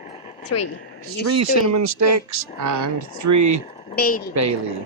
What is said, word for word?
Three. Three cinnamon sticks and three Bailey. Bailey.